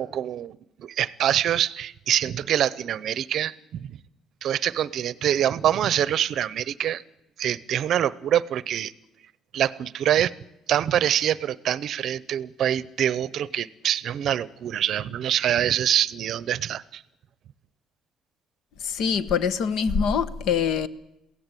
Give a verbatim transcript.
como espacios, y siento que Latinoamérica, todo este continente, digamos, vamos a hacerlo Suramérica, eh, es una locura porque la cultura es tan parecida pero tan diferente de un país de otro que pss, es una locura, o sea, uno no sabe a veces ni dónde está. Sí, por eso mismo. eh,